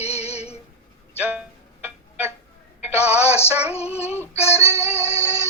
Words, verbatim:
जटाशंकरे